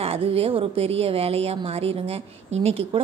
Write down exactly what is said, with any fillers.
அதுவே ஒரு பெரிய வேலையாக மாறிடுங்க. இன்றைக்கி கூட